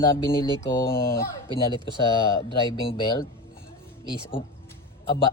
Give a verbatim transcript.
Na binili kong pinalit ko sa driving belt is up, aba,